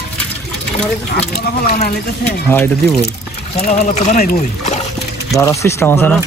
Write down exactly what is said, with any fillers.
হ্যাঁ এটা দিব ভালো ভালো তো বানাইবই ধরার সিস্টেম আছে না